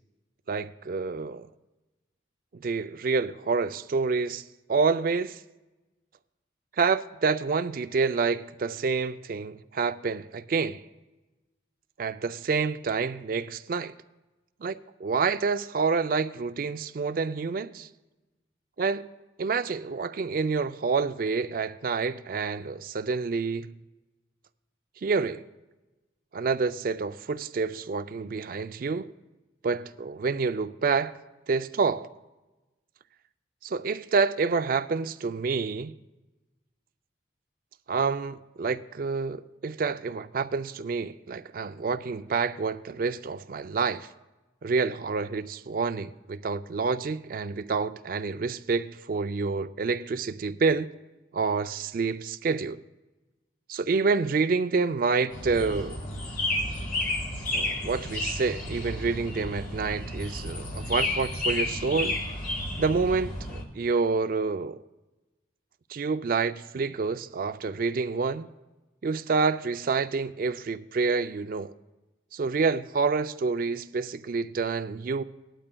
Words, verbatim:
like uh, the real horror stories always have that one detail like the same thing happen again at the same time next night. Like, why does horror like routines more than humans? And imagine walking in your hallway at night and suddenly hearing another set of footsteps walking behind you, but when you look back, they stop. So if that ever happens to me, um, like uh, if that ever happens to me, like I'm walking backward the rest of my life, real horror hits warning without logic and without any respect for your electricity bill or sleep schedule. So even reading them might uh, what we say, even reading them at night is uh, a workout for your soul. The moment your uh, tube light flickers after reading one, you start reciting every prayer you know. So, real horror stories basically turn you